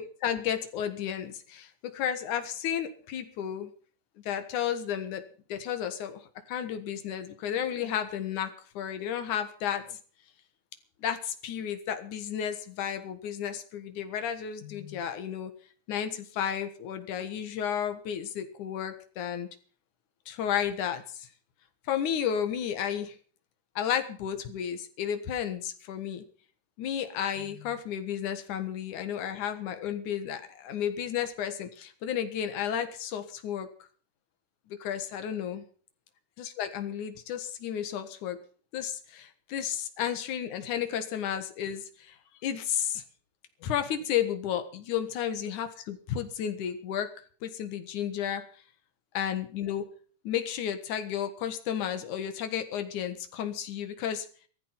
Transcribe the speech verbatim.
target audience, because I've seen people that tells them that they tells themselves I can't do business because they don't really have the knack for it. They don't have that that spirit, that business vibe or business spirit. They rather just do their, you know, nine to five or their usual basic work than try that. For me or me, I I like both ways. It depends for me. Me, I come from a business family. I know I have my own business. I'm a business person. But then again, I like soft work because I don't know. Just like I'm late, just give me soft work. This this answering and tiny customers is it's profitable, but you sometimes you have to put in the work, put in the ginger, and you know make sure your tag your customers or your target audience come to you because